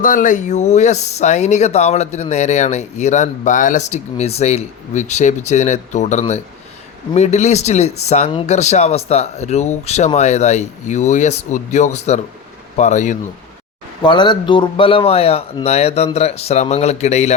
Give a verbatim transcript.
നല്ല U S സൈനിക താവളത്തിന് നേരെയാണ് ഇറാൻ ബാലസ്റ്റിക് മിസൈൽ വിക്ഷേപിച്ചതിനെ തുടർന്ന് മിഡിൽ ഈസ്റ്റിൽ സംഘർഷാവസ്ഥ രൂക്ഷമായതായി യു എസ് ഉദ്യോഗസ്ഥർ പറയുന്നു. വളരെ ദുർബലമായ നയതന്ത്ര ശ്രമങ്ങൾക്കിടയിലാണ്